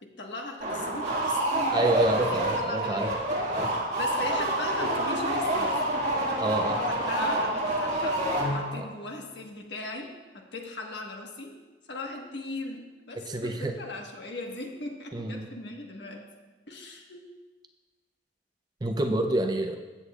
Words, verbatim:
بتطلعها بتاعت السمين خالص. ايوه ايوه عارفها عارفها عارفها. بس هي حطها ما بتكونش لسه. اه حطيت جواها السيف بتاعي، حطيت حله على راسي صلاح الدين. بس الفكره العشوائيه دي جت في دماغي دلوقتي. ممكن برضو يعني